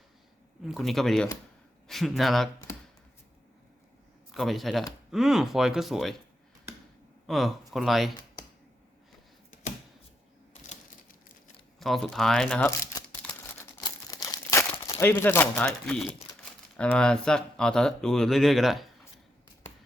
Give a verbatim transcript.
คนนี้ก็ไปเดียว น่ารักก็ไปใช้ได้อืมฟอยก็สวยเออคนไรซองสุดท้ายนะครับเอ้ยไม่ใช่ซองสุดท้ายอีเอามาสักเอาเถอะดูเรื่อยๆก็ได้